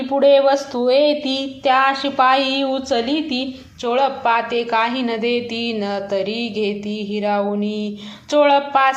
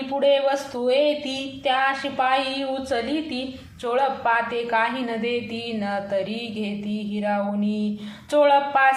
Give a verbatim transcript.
पुढे वस्तू येती त्या शिपाई उचलीती, चोळप्पा ते काही न देती न तरी घेती हिरावुनी. चोळप्पा